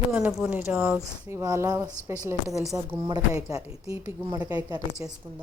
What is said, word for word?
Annapurni talks ఇవాళ special ఏంటో తెలుసా? గుమ్మడికాయ కర్రీ, తీపి గుమ్మడికాయ కర్రీ చేసుకుందాం.